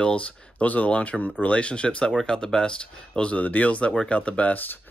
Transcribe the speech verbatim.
deals. Those are the long-term relationships that work out the best. Those are the deals that work out the best.